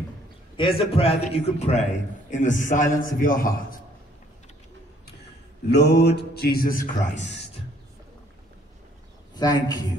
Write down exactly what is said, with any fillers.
Here's a prayer that you can pray in the silence of your heart. Lord Jesus Christ, thank you